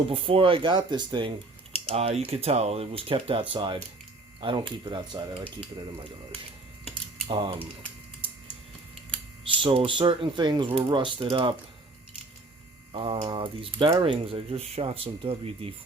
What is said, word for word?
Before I got this thing, uh, you could tell it was kept outside. I don't keep it outside. I like keeping it in my garage. Um, so certain things were rusted up. Uh, these bearings, I just shot some W D